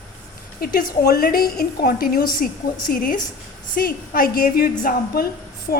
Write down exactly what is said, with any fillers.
It is already in continuous series. See, I gave you example for